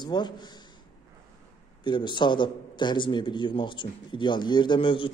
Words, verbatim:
var. Bir də sağda dəhliz mebeli yığmaq üçün ideal yerdə mövcuddur.